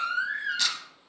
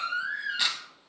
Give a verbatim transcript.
(no speech)